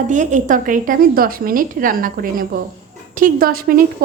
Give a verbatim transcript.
দিয়ে এই তরকারিটা আমি দশ মিনিট রান্না করে নেব। ঠিক দশ মিনিট